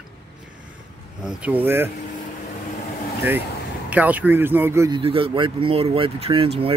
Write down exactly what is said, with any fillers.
Uh, it's all there. Okay. Cowl screen is no good. You do got to wipe the motor, wipe the trans, and wipe